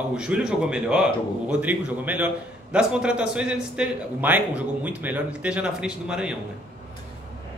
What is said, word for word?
O Júlio jogou melhor, jogou. O Rodrigo jogou melhor. Das contratações, ele esteja, o Maicon jogou muito melhor, ele esteja na frente do Maranhão, né?